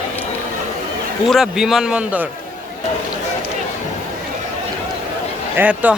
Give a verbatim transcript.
পুরা বিমানবন্দর এত